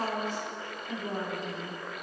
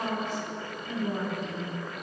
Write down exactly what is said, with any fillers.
Alex Eduardo.